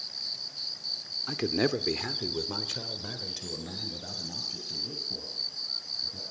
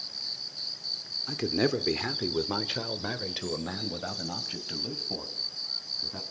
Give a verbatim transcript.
I could never be happy with my child married to a man without an object to live for, without